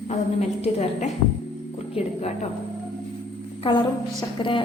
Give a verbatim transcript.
അതൊന്ന് മെൽറ്റ് ചെയ്ത് വരട്ടെ. കുറുക്കിയെടുക്കുക കേട്ടോ. കളറും ശർക്കര